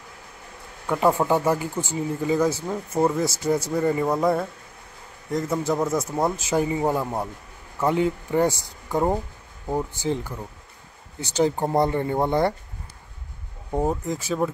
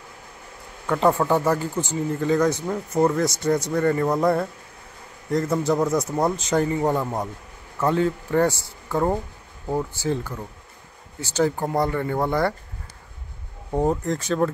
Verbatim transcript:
कटा फटा दागी कुछ नहीं निकलेगा इसमें। फोर वे स्ट्रेच में रहने वाला है, एकदम ज़बरदस्त माल, शाइनिंग वाला माल। खाली प्रेस करो और सेल करो, इस टाइप का माल रहने वाला है। और एक से बढ़